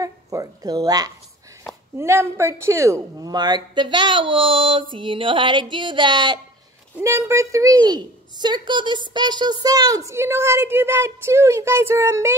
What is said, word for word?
for glass. Number two, mark the vowels. You know how to do that. Number three, circle the special sounds. You know how to do that too. You guys are amazing.